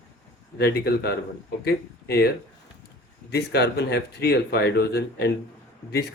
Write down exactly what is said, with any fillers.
radical carbon. Okay, here this carbon have three alpha hydrogen and this